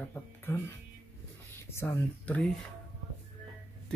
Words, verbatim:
dapatkan santri